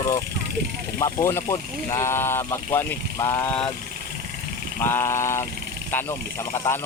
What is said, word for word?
Pero mapo na po na magkuan ni mag mag tanom bisa makatanom.